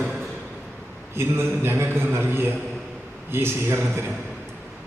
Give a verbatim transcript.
ഇന്ന് ഞങ്ങൾക്ക് നൽകിയ ഈ സ്വീകരണത്തിന്